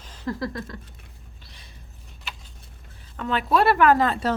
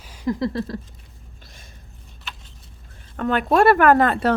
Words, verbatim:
I'm like, what have I not done?